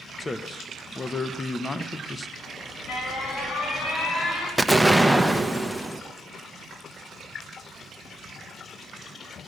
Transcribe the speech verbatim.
Six, whether it be united with